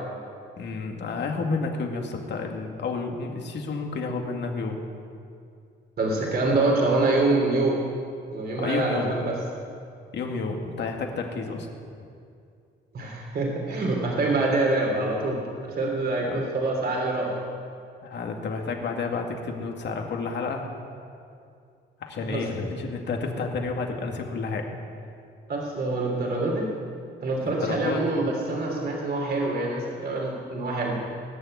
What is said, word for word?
Hum, ah, recomendo aqui o mio statale او indeciso mمكن ياخد منك يوم. ده بس الكلام ده مش هقولنا يوم يوم يوم اه يوم قاعد على يوم. اللاب بس. يوم يوم انت هتحتاج تركيز اصلا. محتاج بعدها انام على طول عشان ده هيكون خلاص عقلي راح. هذا انت محتاج بعدها بقى تكتب نوتس على كل حلقة. عشان ايه؟ اصلا عشان انت هتفتح تاني يوم هتبقى ناسي كل حاجة. اصلا هو للدرجه دي؟ انا ما اتفرجتش عليه الدرجات عموما، بس انا سمعت ان هو حلو، يعني ناس كتير قالت ان هو حلو.